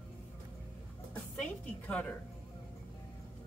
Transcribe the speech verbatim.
A safety cutter.